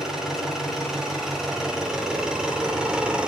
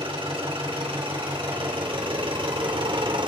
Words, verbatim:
(no speech)